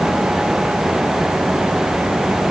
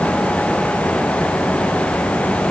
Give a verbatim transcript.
(no speech)